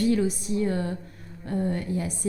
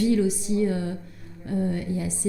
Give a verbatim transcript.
Gilles aussi euh, euh, est assez